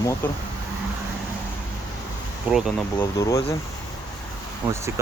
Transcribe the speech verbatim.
Мотор. Продана була в дорозі. Ось цікаво.